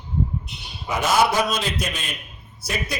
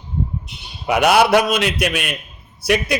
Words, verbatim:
పదార్థము నిత్యమే, శక్తి